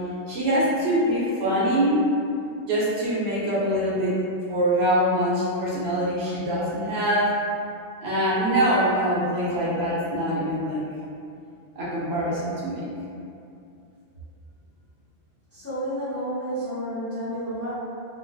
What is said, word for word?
She has to be funny just to make up a little bit for how much personality she doesn't have. And no, no, things like that's not even like a comparison to make. Selena Gomez or Demi Lovato.